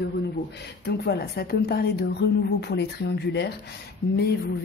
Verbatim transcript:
de renouveau. Donc voilà, ça peut me parler de renouveau pour les triangulaires, mais vous